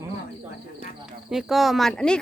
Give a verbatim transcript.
นี่ก็มาอันนี้